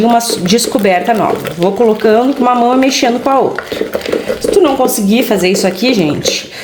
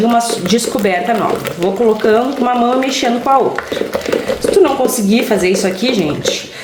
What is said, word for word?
uma descoberta nova. Vou colocando com uma mão e mexendo com a outra. Se tu não conseguir fazer isso aqui, gente,